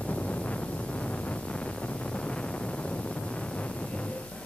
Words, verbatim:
(no speech)